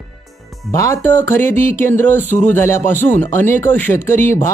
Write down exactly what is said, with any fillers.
भात खरेदी केंद्र सुरू झाल्यापासून अनेक शेतकरी भात